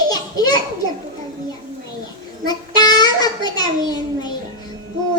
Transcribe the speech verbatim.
Iya, iya, putar biar Maya. Mata apa putar biar Maya.